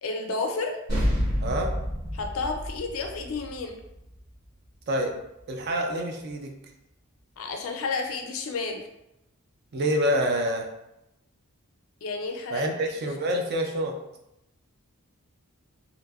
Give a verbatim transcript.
الضوافر اه حطها في ايدي اه في ايدي يمين. طيب الحلق ليه مش في ايدك؟ عشان حلقة في ايدي الشمال. ليه بقى؟ يعني ايه مع الحلقة؟ انت في موبايل فيها شنط.